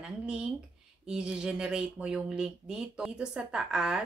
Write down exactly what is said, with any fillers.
ng link. I-generate mo yung link dito. Dito sa taas,